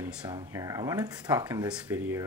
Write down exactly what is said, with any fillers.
Song here. I wanted to talk in this video